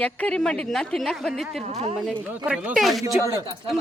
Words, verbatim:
ಯಾಕರಿ ಮಾಡಿದ್ನ ತಿನ್ನಕ್ ಬಂದಿತ್ತಿರ್ಬೇಕು ನಮ್ಮ ಮನೆಗೆ ಕರೆಕ್ಟ್